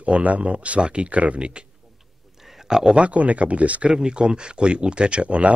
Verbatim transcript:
onamo svaki krvnik. A ovako neka bude s krvnikom koji uteče onamo